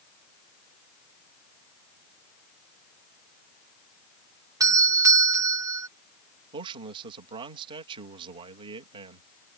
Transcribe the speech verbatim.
Motionless as a bronze statue was the wily ape-man.